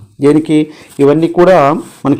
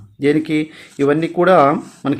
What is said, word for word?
దేనికి? ఇవన్నీ కూడా మనకి